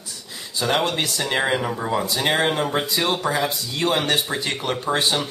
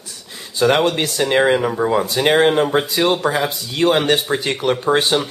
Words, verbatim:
So that would be scenario number one. Scenario number two, perhaps you and this particular person